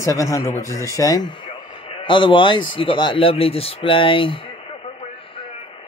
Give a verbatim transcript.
seven hundred, which is a shame. Otherwise, you've got that lovely display.